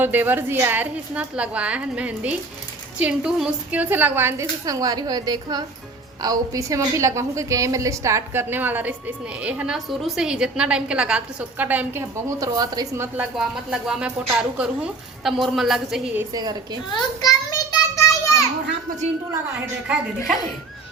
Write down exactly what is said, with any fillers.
और देवर जी आए रहे इसना लगवाए हैं मेहंदी। चिंटू मुश्किल से लगवाए थे संगवारी हो देखो और पीछे में भी लगवाऊँ कि मेरे स्टार्ट करने वाला रही इसने ये है ना शुरू से ही जितना टाइम के लगाते रहे उतना टाइम के है बहुत रोत रही मत लगवा मत लगवा मैं पोटारू करूँ तब मोर में लग जाही ऐसे करके हाथ में चिंटू लगा है देखा दे दिखा दे